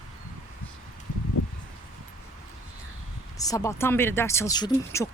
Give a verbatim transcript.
Sabahtan beri ders çalışıyordum. Çok